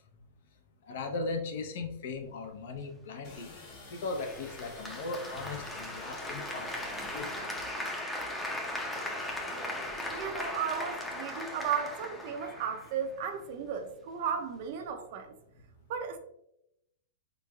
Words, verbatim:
rather than chasing fame or money blindly, because that feels like a more honest and lasting path than chasing. You know, I was reading about some famous actors and singers who have millions of fans, but